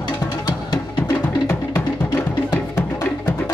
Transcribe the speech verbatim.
(no speech)